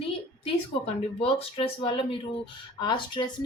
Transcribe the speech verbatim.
తీసుకోకండి. Work stress వల్ల మీరు ఆ స్ట్రెస్‌ని